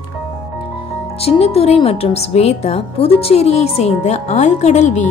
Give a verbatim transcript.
சின்னத்துரை மற்றும் ஸ்வேதா புதுச்சேரியை சேர்ந்த ஆழ்கடல் வீரர்.